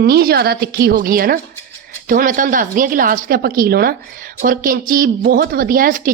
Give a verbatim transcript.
ਇੰਨੀ ਜ਼ਿਆਦਾ ਤਿੱਖੀ ਹੋ ਗਈ ਹੈ ਨਾ। ਤੇ ਹੁਣ ਮੈਂ ਤੁਹਾਨੂੰ ਦੱਸਦੀ ਹਾਂ ਕਿ ਲਾਸਟ ਤੇ ਆਪਾਂ ਕੀ ਲਾਉਣਾ। ਔਰ ਕੈਂਚੀ ਬਹੁਤ ਵਧੀਆ ਹੈ,